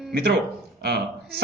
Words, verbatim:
મિત્રો